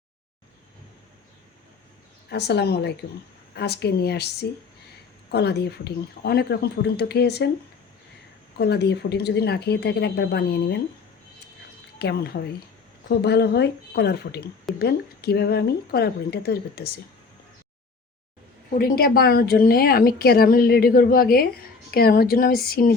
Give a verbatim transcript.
আসসালামু আলাইকুম। আজকে নিয়ে আসছি কলা দিয়ে পুডিং। অনেক রকম পুডিং তো খেয়েছেন, কলা দিয়ে পুডিং যদি না খেয়ে থাকেন একবার বানিয়ে নেবেন, কেমন হয়। খুব ভালো হয় কলার পুডিং। দেখবেন কীভাবে আমি কলার পুডিংটা তৈরি করতেছি। পুডিংটা বানানোর জন্যে আমি ক্যারামেল রেডি করব। আগে ক্যারামেলের জন্য আমি চিনি